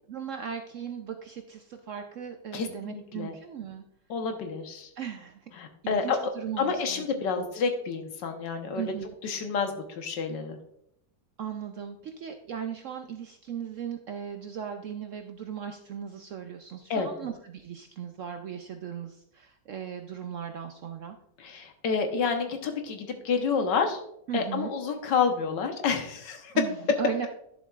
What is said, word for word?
Kadınla erkeğin bakış açısı farkı, eee, demek Kesinlikle. mümkün mü? Olabilir. Eee, İlginç bir a durum ama olmuş eşim de gerçekten. biraz direkt bir insan, yani, Hı öyle hı. çok düşünmez bu tür şeyleri. Anladım. Peki, yani, şu an ilişkinizin, eee, düzeldiğini ve bu durumu aştığınızı söylüyorsunuz. Şu an Evet. nasıl bir ilişkiniz var bu yaşadığınız, eee, durumlardan sonra? Eee, yani, gi tabii ki gidip geliyorlar, Hı eee, ama hı. uzun kalmıyorlar. Öyle